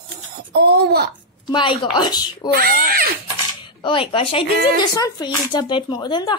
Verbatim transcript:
Oh my gosh. What? Oh my gosh, I think this one freezed a bit more than the